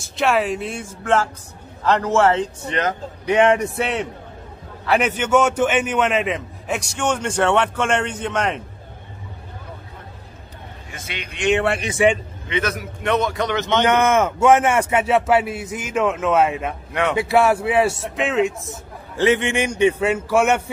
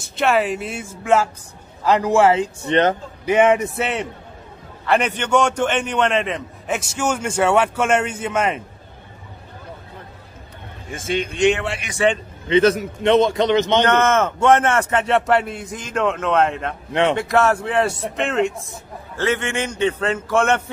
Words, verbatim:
Chinese, blacks and whites, yeah, they are the same. And if you go to any one of them, excuse me sir, what color is your mind? You see, you hear what he said? He doesn't know what color his mind no, is. No, go and ask a Japanese, he don't know either. No. Because we are spirits living in different color